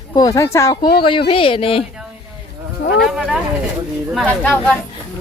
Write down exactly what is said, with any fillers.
โอ้ทั้งชาวคู่ก็อยู่พี่นี่มาเด้อมาเด้อมาเจ้ากัน